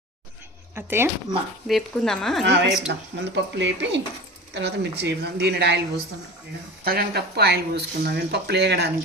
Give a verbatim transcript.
అత్తయ్య అమ్మా వేపుకుందామా? వేపుదాం. ముందు పప్పు లేపి తర్వాత మిర్చి వేపుదాం. దీని ఆయిల్ పోస్తున్నాం. సగం కప్పు ఆయిల్ పోసుకుందాం పప్పు వేయడానికి.